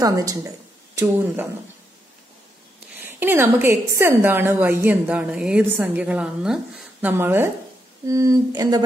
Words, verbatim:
തന്നിട്ടുണ്ട് ടു എന്ന് തന്നു. ഇനി നമുക്ക് എക്സ് എന്താണ് വൈ എന്താണ് ഏത് സംഖ്യകളാണെന്ന് നമ്മൾ എന്താ